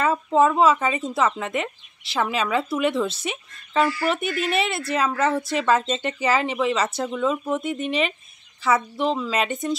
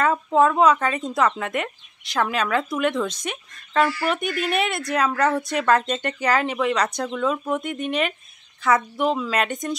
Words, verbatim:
পর্ব আকারে কিন্তু আপনাদের সামনে আমরা তুলে ধরছি। কারণ প্রতিদিনের যে আমরা হচ্ছে বাড়িতে একটা কেয়ার নেব, এই বাচ্চাগুলোর প্রতিদিনের খাদ্য, মেডিসিন